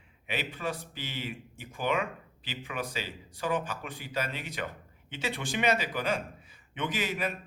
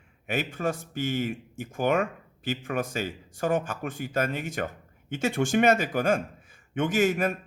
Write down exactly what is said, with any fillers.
A 플러스 B 이퀄 B 플러스 A 서로 바꿀 수 있다는 얘기죠. 이때 조심해야 될 거는 여기에 있는